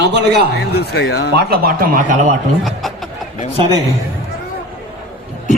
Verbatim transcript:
పాటలు పాడటం మాకు అలవాటు. సరే,